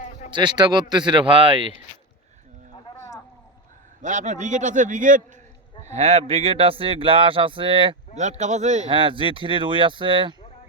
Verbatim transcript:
চেষ্টা করতেছি রে ভাই। ভাই আপনার ব্রিগেড আছে? ব্রিগেড? হ্যাঁ ব্রিগেড আছে, গ্লাস আছে, গ্লাস কাপ আছে, হ্যাঁ জি থ্রি রুই আছে।